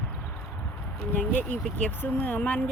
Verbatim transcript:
เป็นอย่างยายอิงไปเก็บซื้อมือมัน